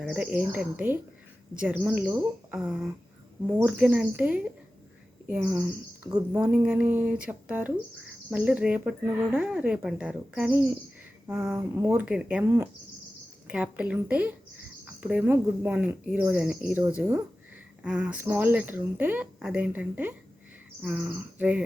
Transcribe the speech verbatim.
కదా ఏంటంటే జర్మన్లో మోర్గెన్ అంటే గుడ్ మార్నింగ్ అని చెప్తారు, మళ్ళీ రేపటిని కూడా రేపు అంటారు. కానీ మోర్గెన్ ఎం క్యాపిటల్ ఉంటే అప్పుడేమో గుడ్ మార్నింగ్ ఈరోజు అని, ఈరోజు స్మాల్ లెటర్ ఉంటే అదేంటంటే రే